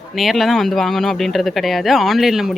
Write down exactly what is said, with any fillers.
நேரில் தான் வந்து வாங்கணும் அப்படின்றது கிடையாது, ஆன்லைனில் முடி